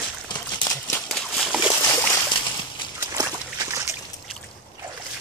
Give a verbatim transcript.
(no speech)